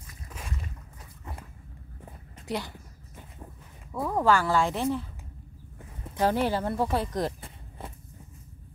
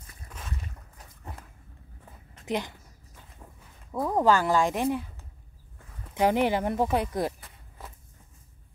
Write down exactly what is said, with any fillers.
เพี้ยโอ้วางหลายได้เนี่ยแถวนี้แหละมันบ่ค่อยเกิด